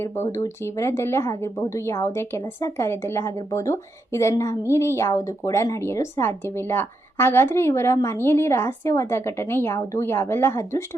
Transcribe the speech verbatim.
ಇರಬಹುದು, ಜೀವನದಲ್ಲೇ ಆಗಿರಬಹುದು, ಯಾವುದೇ ಕೆಲಸ ಕಾರ್ಯದಲ್ಲೇ ಆಗಿರ್ಬೋದು, ಇದನ್ನು ಮೀರಿ ಯಾವುದು ಕೂಡ ನಡೆಯಲು ಸಾಧ್ಯವಿಲ್ಲ. ಹಾಗಾದರೆ ಇವರ ಮನೆಯಲ್ಲಿ ರಹಸ್ಯವಾದ ಘಟನೆ ಯಾವುದು, ಯಾವೆಲ್ಲ ಅದೃಷ್ಟ